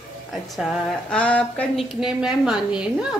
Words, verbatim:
अच्छा, आपका निकनेम है मानिए ना